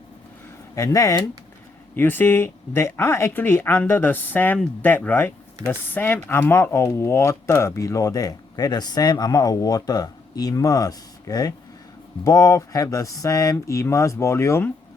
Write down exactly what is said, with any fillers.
And then you see they are actually under the same depth, right? The same amount of water below there. Okay, the same amount of water immersed. Okay, both have the same immersed volume,